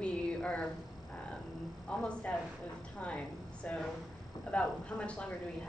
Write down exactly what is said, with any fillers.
We are um, almost out of time, so about how much longer do we have?